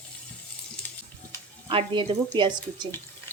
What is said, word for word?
আর দিয়ে দেবো পেঁয়াজ কুচি।